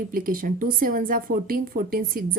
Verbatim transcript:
multiplication two seven जा fourteen, fourteen six जा